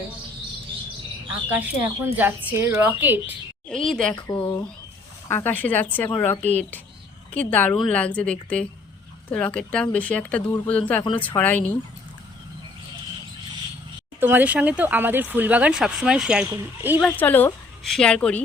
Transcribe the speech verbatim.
আকাশে এখন যাচ্ছে রকেট। এই দেখো আকাশে যাচ্ছে এখন রকেট, কি দারুণ লাগছে দেখতে। তো রকেটটা বেশি একটা দূর পর্যন্ত এখনও ছড়ায়নি। তোমাদের সঙ্গে তো আমাদের ফুলবাগান সবসময় শেয়ার করি, এইবার চলো শেয়ার করি